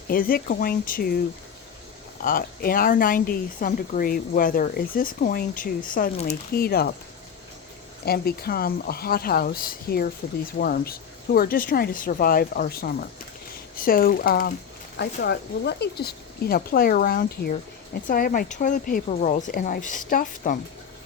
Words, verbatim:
Is it going to, uh, in our ninety some degree weather, is this going to suddenly heat up and become a hothouse here for these worms who are just trying to survive our summer? So um, I thought, well, let me just, you know, play around here. And so I have my toilet paper rolls, and I've stuffed them